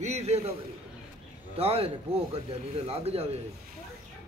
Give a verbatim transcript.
बीस से तो ताए ने पोक कड्या नहीं तो लग जावे।